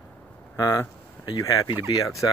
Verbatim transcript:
Huh? Are you happy to be outside?